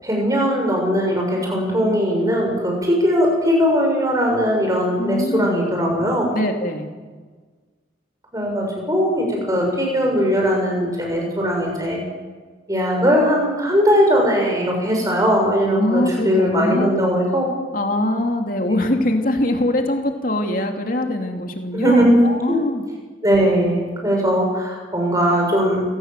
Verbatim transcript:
백 년 넘는 이렇게 전통이 있는 그 피규 피그몰리오라는 이런 레스토랑이 있더라고요. 네네. 그래 가지고 이제 그 피그몰리오라는 이제 레스토랑 이제 예약을 한 한 달 전에 이렇게 했어요. 왜냐면 거기가 아 줄을 많이 그렇군요. 선다고 해서. 아 네. 오 네. 굉장히 오래전부터 예약을 해야 되는 곳이군요. 아. 네. 그래서 뭔가 좀